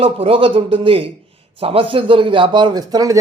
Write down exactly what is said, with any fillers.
పురోగతి ఉంటుంది, సమస్యలు దొరికి వ్యాపారం విస్తరణ